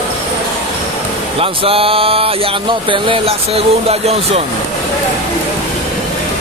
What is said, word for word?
Lanza y anótenle la segunda Johnson.